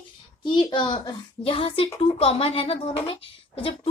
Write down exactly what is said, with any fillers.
कि यहाँ से टू कॉमन है ना दोनों में, तो जब